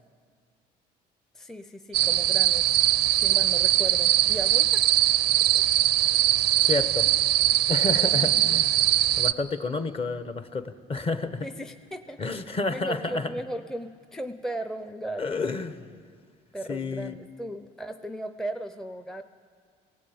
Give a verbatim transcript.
Sí, sí, sí, como granos, si mal no recuerdo. ¿Y agüita? Cierto. Bastante económico eh, la mascota. Sí, sí. Mejor que un, mejor que un, que un perro, un gato. Perros grandes. Sí, ¿Tú has tenido perros o gatos?